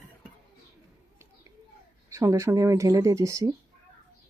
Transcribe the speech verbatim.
সঙ্গে সঙ্গে আমি ঢেলে দিয়ে দিচ্ছি।